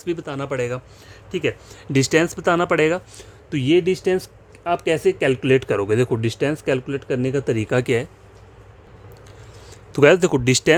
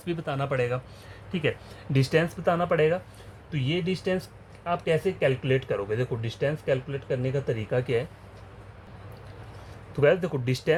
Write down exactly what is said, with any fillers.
भी बताना पड़ेगा, ठीक है, डिस्टेंस बताना पड़ेगा। तो ये डिस्टेंस आप कैसे कैलकुलेट करोगे? देखो डिस्टेंस कैलकुलेट करने का तरीका क्या है। तो गाइस देखो डिस्टेंस